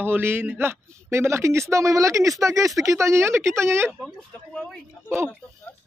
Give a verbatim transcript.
Huliin. Lah, may malaking isda, may malaking isda guys. Nakita niyo yan, nakita niyo yan. Wow.